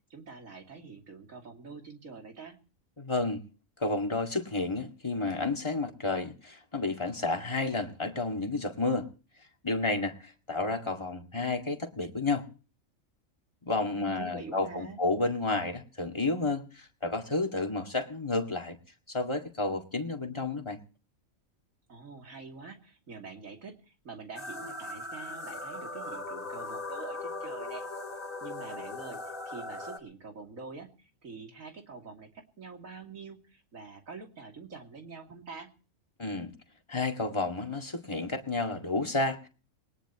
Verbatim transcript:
chúng ta lại thấy hiện tượng cầu vồng đôi trên trời vậy ta? Vâng, cầu vồng đôi xuất hiện á, khi mà ánh sáng mặt trời nó bị phản xạ hai lần ở trong những cái giọt mưa. Điều này nè tạo ra cầu vồng hai cái tách biệt với nhau. Vòng Ồ, thú mà vị quá cầu vồng ta. phụ bên ngoài đó thường yếu hơn và có thứ tự màu sắc nó ngược lại so với cái cầu vồng chính ở bên trong đó bạn. Ồ, hay quá. Nhờ bạn giải thích mà mình đã hiểu là tại sao lại thấy được cái hiện tượng cầu vồng đôi ở trên trời nè. Nhưng mà bạn ơi, khi mà xuất hiện cầu vồng đôi á, thì hai cái cầu vồng này cách nhau bao nhiêu và có lúc nào chúng chồng lên nhau không ta? Ừm, Hai cầu vồng á, nó xuất hiện cách nhau là đủ xa